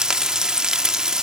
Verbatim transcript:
(no speech)